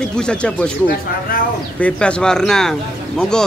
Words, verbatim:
Ibu saja bosku. Bebas warna. Monggo.